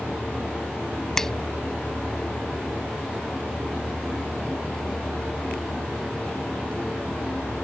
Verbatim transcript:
(no speech)